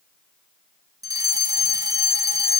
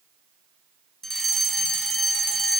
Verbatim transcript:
(no speech)